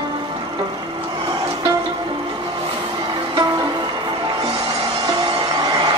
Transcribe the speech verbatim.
(no speech)